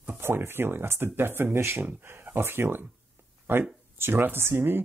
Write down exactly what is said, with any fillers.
the point of healing. That's the definition of healing, right? So you don't have to see me.